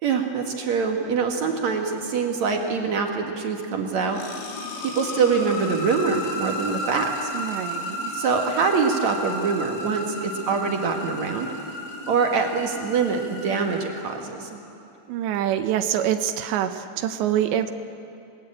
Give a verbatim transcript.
Yeah, that's true. You know, sometimes it seems like even after the truth comes out, people still remember the rumor more than the facts. Right. So, how do you stop a rumor once it's already gotten around? Or at least limit the damage it causes? Right. Yeah, so it's tough to fully